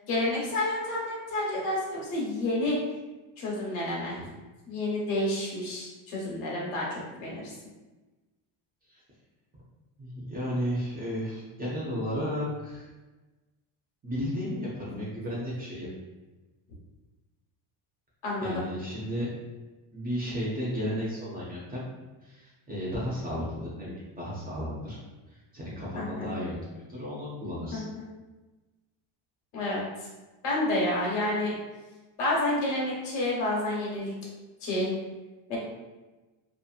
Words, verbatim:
Geleneksel yöntemleri mi tercih edersin yoksa yeni çözümlere mi, yeni değişmiş çözümlere mi daha çok güvenirsin? Yani, eee, genel olarak bildiğimi yaparım ya, güvendiğim şeyi. Anladım. Yani şimdi bir şeyde geleneksel olan yöntem eee, daha sağlıklıdır, ne bileyim, daha sağlıklıdır. Senin Hı kafandan hı. daha iyi oturuyordur. Onu Hı kullanırsın. hı. Evet. Ben de ya, yani bazen gelenekçi, bazen yenilikçi.